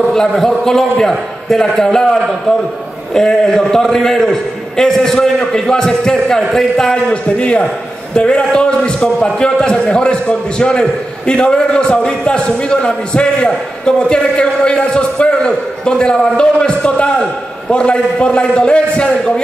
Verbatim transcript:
la mejor Colombia de la que hablaba el doctor, eh, el doctor Riveros. Ese sueño que yo hace cerca de treinta años tenía, de ver a todos mis compatriotas en mejores condiciones y no verlos ahorita sumidos en la miseria, como tiene que uno ir a esos pueblos donde el abandono es total por la, por la indolencia del gobierno.